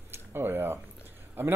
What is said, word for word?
Oh, yeah. I mean,